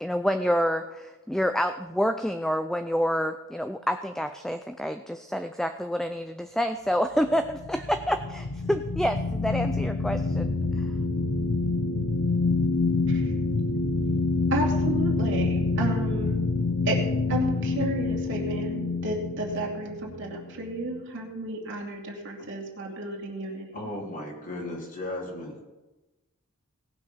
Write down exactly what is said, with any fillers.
you know, when you're you're out working, or when you're, you know, I think actually, I think I just said exactly what I needed to say. So yes, did that answer your question? Absolutely. Um, it, I'm curious, Fabian, did, does that bring something up for you? How do we honor differences while building unity? Oh my goodness, Jasmine.